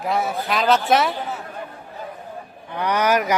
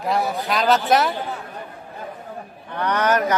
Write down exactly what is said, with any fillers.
ষাঁড় বাচ্চা আর